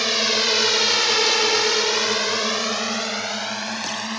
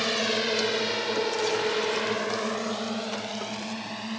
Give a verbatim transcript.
(no speech)